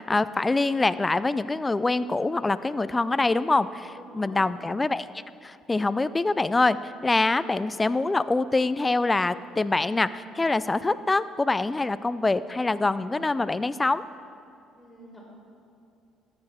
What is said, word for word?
Ờ, phải liên lạc lại với những cái người quen cũ hoặc là cái người thân ở đây, đúng hông? Mình đồng cảm với bạn nha. Thì hổng biết biết á bạn ơi, là á bạn sẽ muốn là ưu tiên theo là tìm bạn nè, theo là sở thích á của bạn hay là công việc, hay là gần những cái nơi mà bạn đang sống? Ừm, thật